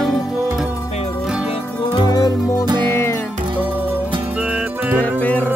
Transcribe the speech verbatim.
Pero llegó el momento de perder.